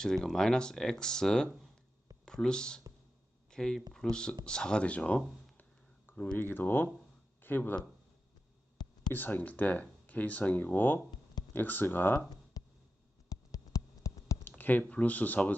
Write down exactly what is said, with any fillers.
되니까 마이너스 x 플러스 k 플러스 사가 되죠. 그럼 여기도 k보다 이상일 때 k 이상이고 x가 k 플러스 사보다